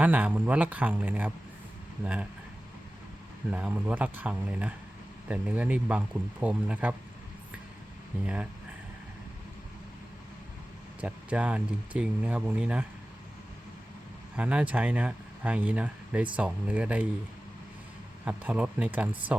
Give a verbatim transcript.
หนาเหมือนวัดระฆังเลยนะครับนะหนาเหมือนวัดระฆังเลยนะแต่เนื้อนี่บางขุนพรหมนะครับนี่ฮะจัดจ้านจริงๆนะครับตรงนี้นะพาน่าใช้นะทางนี้นะได้สองเนื้อได้อรรถรสในการส